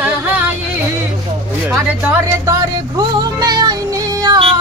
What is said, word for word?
अरे दौरे दौरे घूमे